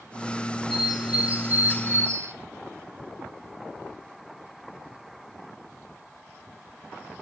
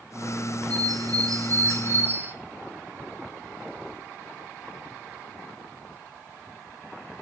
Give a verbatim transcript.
(no speech)